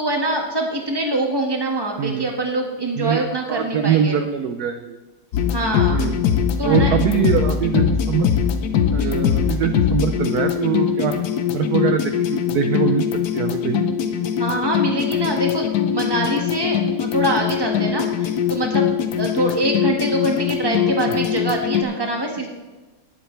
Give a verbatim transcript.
तो है ना, सब इतने लोग होंगे ना वहाँ पे कि अपन लोग एन्जॉय नहीं, उतना कर हाँ, नहीं पाएँगे। जर्नल जर्नल हो गया ये। हाँ, तो है और ना। अभी अभी जैसे समर अ, अभी जैसे समर चल रहा है तो क्या बर्फ वगैरह देख देखने को मिल सकती है हमें कहीं? हाँ, हाँ, मिलेगी ना। देखो, मनाली से थोड़ा आगे चलते हैं ना, तो मतलब अ, थो एक घंटे दो घंटे के ड्राइव के बाद में एक जगह आती है जहाँ का नाम है सिस